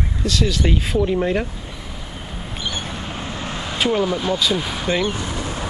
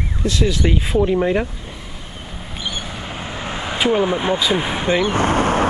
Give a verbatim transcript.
This is the forty metre two element Moxon beam.